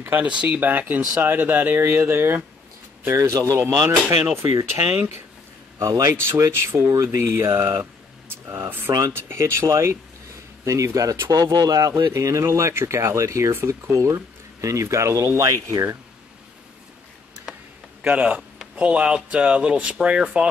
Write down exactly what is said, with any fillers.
You kind of see back inside of that area there. There's a little monitor panel for your tank, a light switch for the uh, uh, front hitch light. Then you've got a twelve volt outlet and an electric outlet here for the cooler. And then you've got a little light here. Got a pull out uh, little sprayer faucet.